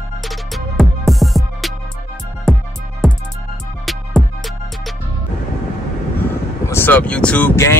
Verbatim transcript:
What's up, YouTube gang?